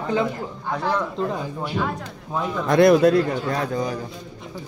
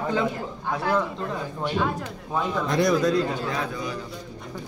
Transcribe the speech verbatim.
Club अरे उधर ही कर रहे हैं, आ जाओ आ जाओ।